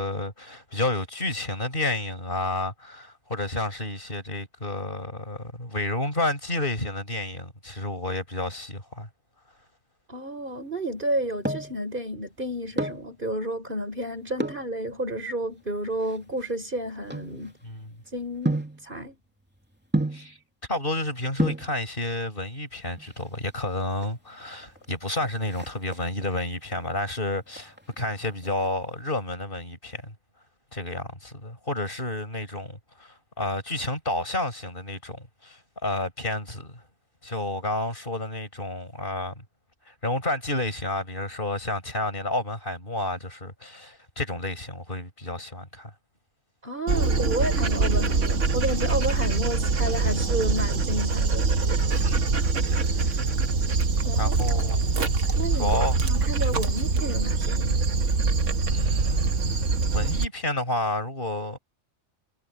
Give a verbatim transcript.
呃比较有剧情的电影啊，或者像是一些这个伪容传记类型的电影，其实我也比较喜欢。哦，那你对有剧情的电影的定义是什么？比如说可能偏侦探类，或者是说比如说故事线很精彩。差不多就是平时会看一些文艺片居多吧，也可能也不算是那种特别文艺的文艺片吧，但是会看一些比较热门的文艺片，这个样子的，或者是那种呃剧情导向型的那种呃片子，就我刚刚说的那种啊、呃、人物传记类型啊，比如说像前两年的《奥本海默》啊，就是这种类型我会比较喜欢看。啊，对，我也看过奥本海默，我感觉奥本海默拍的还是蛮精彩的。然后，那你常看的文艺片有哪些？文艺片的话，如果